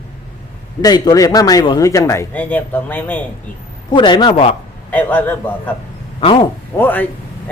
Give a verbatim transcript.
ได้ตัวเลขมาใหม่บอกหรือจังไดได้เด็กตัวใหม่ไม่อีกผู้ใดมาบอกไอ้ว่าจะบอกครับเอ้าโอ้ไอ้